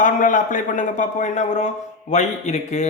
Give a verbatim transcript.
ஃபார்முலாவில் அப்ளை பண்ணுங்க பார்ப்போம் என்ன வரும். y இருக்குது